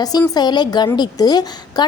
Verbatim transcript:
அரசின் செயலை கண்டித்து